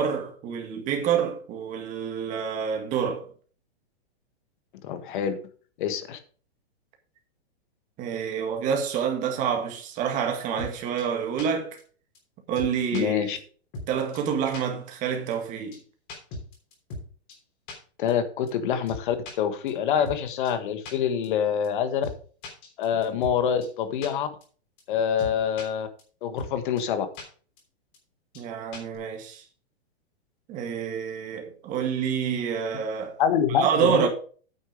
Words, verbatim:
والبيكر والذرة. طب حلو، اسأل. إيه، هو كده السؤال ده صعب الصراحة، هرخم عليك شوية وأقولك. قول لي ماشي. تلات كتب لأحمد خالد توفيق. تلات كتب لأحمد خالد توفيق؟ لا يا باشا سهل، الفيل الأزرق، آه ما وراء الطبيعة، آه غرفة مئتين وسبعة. يا عم ماشي. إيه، قول لي آه، أنا اللي لا هسأل أهو. دورك.